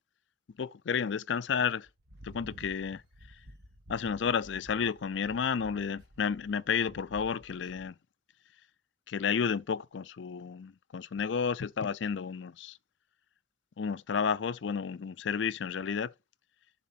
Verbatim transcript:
Un poco queriendo descansar. Te cuento que hace unas horas he salido con mi hermano, le- me ha, me ha pedido por favor que le, que le ayude un poco con su, con su negocio. Estaba haciendo unos, unos trabajos, bueno, un, un servicio en realidad.